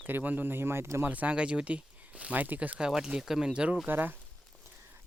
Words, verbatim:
शेतकरी बंधूंना ही माहिती तुम्हाला सांगायची होती. माहिती कसं काय वाटली कमेंट जरूर करा.